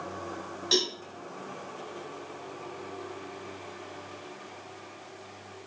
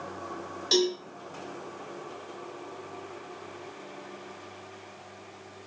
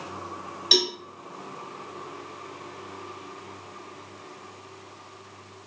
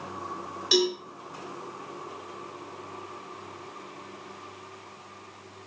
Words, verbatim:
(no speech)